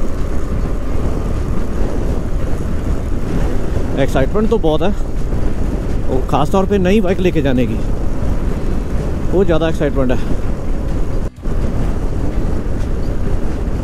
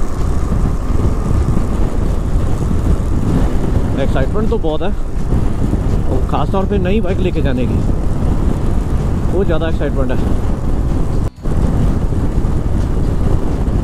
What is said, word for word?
Excitement तो बहुत है, और ख़ास तौर पे नई बाइक लेके जाने की बहुत ज़्यादा एक्साइटमेंट है।